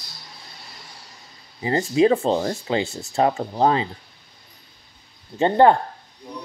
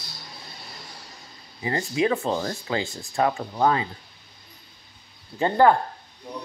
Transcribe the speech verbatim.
And it's beautiful. This place is top of the line. Ganda.